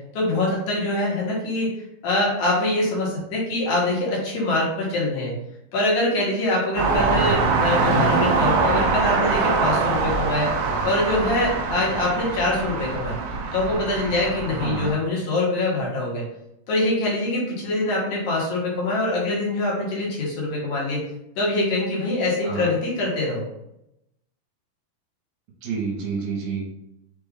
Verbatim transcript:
तो बहुत हद तक जो है, है ना कि अ, आप ये समझ सकते हैं कि आप देखिए अच्छे मार्ग पर चल रहे हैं। पर अगर कह लीजिए आप अगर कल मैं उदाहरण के तौर पे अगर कल आपने देखिए पाँच सौ रुपए कमाए और जो है आज आपने चार सौ रुपए कमाए, तो आपको पता चल जाएगा कि नहीं जो है मुझे सौ रुपए का घाटा हो गया। तो ये कह लीजिए कि पिछले दिन आपने पाँच सौ रुपए कमाए और अगले दिन जो आपने चलिए छह सौ रुपए कमा लिए। तो अब ये कहें कि भई ऐसे ही हाँ। प्रगति करते रहो। जी, जी, जी, जी।